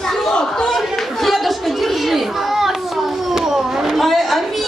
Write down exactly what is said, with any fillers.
Все, кто? Дедушка, держи.